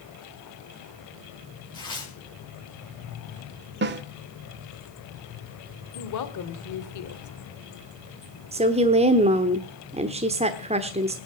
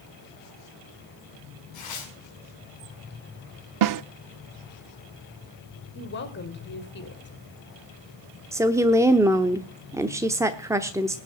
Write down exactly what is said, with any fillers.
He welcomed new field. So he lay and moaned, and she sat crushed in